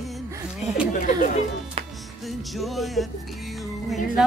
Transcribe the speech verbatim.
The joy I feel.